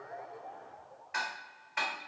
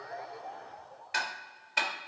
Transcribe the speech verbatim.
(no speech)